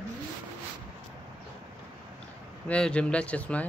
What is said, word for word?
शिमला चश्मा है।